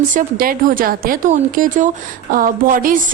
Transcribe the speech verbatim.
जब डेड हो जाते हैं तो उनके जो बॉडीज